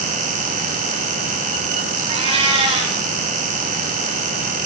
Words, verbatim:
(no speech)